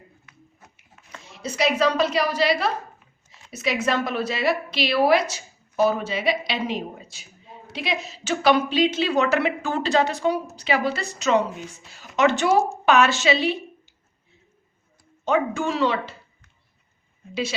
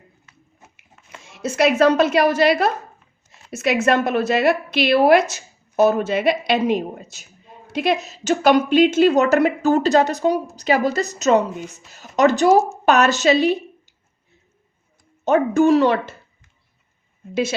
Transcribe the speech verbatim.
इसका एग्जाम्पल क्या हो जाएगा, इसका एग्जाम्पल हो जाएगा के ओ एच और हो जाएगा एन ए ओ एच। ठीक है, जो कंप्लीटली वाटर में टूट जाता है इसको हम क्या बोलते हैं, स्ट्रॉन्ग बेस। और जो पार्शली और डू नॉट डिस